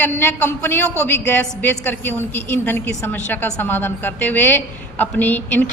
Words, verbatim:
अन्य कंपनियों को भी गैस बेच करके उनकी ईंधन की समस्या का समाधान करते हुए अपनी इन